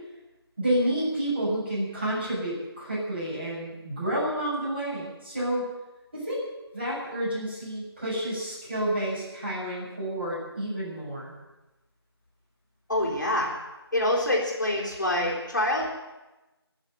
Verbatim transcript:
They need people who can contribute quickly and grow along the way. So I think that urgency pushes skill-based hiring forward even more. Oh, yeah. It also explains why trial